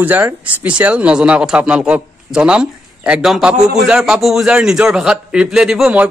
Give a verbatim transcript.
পূজাৰ স্পেশাল নজনা কথা আপোনালোকক জনাম একদম পাপু পূজাৰ পাপু পূজাৰ নিজৰ ভাষাত ৰিপ্লাই দিব মই